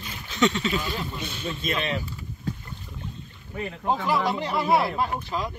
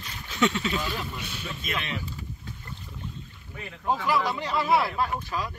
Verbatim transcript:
Bây giờ không không tầm này oi hỏi mai ông sợ đi.